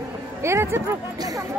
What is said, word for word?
얘네 쭉